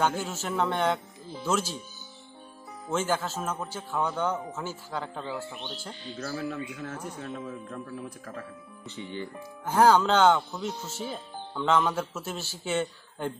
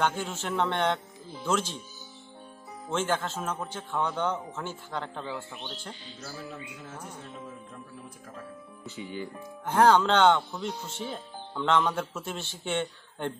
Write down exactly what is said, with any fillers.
জাকির হোসেন নামে এক দর্জি, ওই দেখাশোনা করছে, খাওয়া দাওয়া ওখানেই থাকার একটা ব্যবস্থা করেছে। গ্রামের নাম যেখানে আছে সেখানে গ্রামটার নাম হচ্ছে কাটাখালি। খুশি যে হ্যাঁ আমরা খুবই খুশি। আমরা আমাদের প্রতিবেশীকে